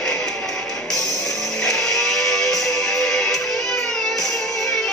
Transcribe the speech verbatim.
(no speech)